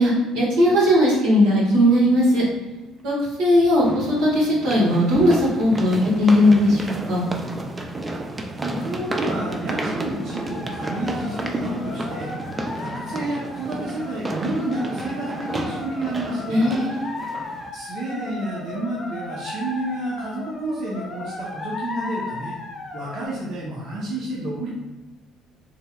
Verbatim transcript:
や家賃補助の仕組みが気になります。学生や子育て世帯はどんなサポートを受けているのでしょうか。子どもには家賃の仕組みを国が持続金として、学生や子育て世帯が無理に抑えられる仕組みがありますね。えー、スウェーデンやデンマークでは収入や家族構成に応じた補助金が出るため、若い世代も安心して独立